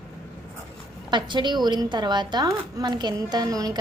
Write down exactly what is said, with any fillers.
పచ్చడి ఊరిన తర్వాత మనకి ఎంత నూనె